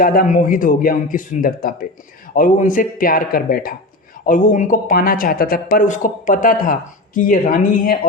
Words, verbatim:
ज़्यादा मोहित हो गया उनकी सुंदरता पे और वो उनसे प्यार कर बैठा और वो उनको पाना चाहता था, पर उसको पता था कि ये रानी है